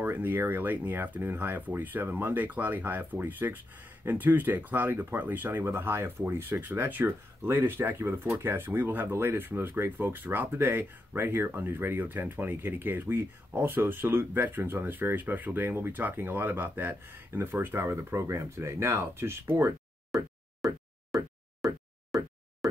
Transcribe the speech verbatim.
in the area late in the afternoon, high of forty-seven. Monday, cloudy, high of forty-six. And Tuesday, cloudy to partly sunny with a high of forty-six. So that's your latest AccuWeather forecast, and we will have the latest from those great folks throughout the day right here on News Radio ten twenty K D K, as we also salute veterans on this very special day, and we'll be talking a lot about that in the first hour of the program today. Now, to sports.